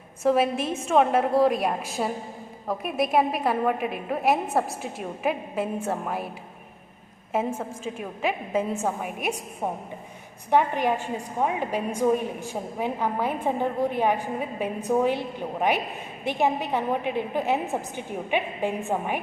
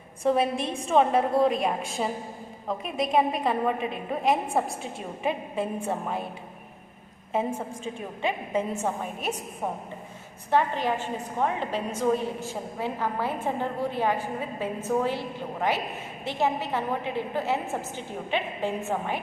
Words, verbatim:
So when these two undergo reaction, okay, they can be converted into N-substituted benzamide. N-substituted benzamide is formed. So that reaction is called benzoylation. When amines undergo reaction with benzoyl chloride, they can be converted into N-substituted benzamide.